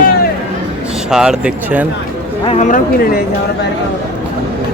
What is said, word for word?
সার দেখছেন, আমরাও কিনে নিয়েছি আমরা বাইরে।